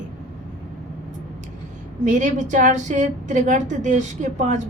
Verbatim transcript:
मेरे विचार से त्रिगर्त देश के पांच